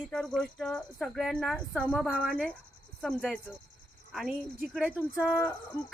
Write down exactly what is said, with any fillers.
इतर गोष्ट सगळ्यांना समभावाने समजायचं आणि जिकडे तुमचं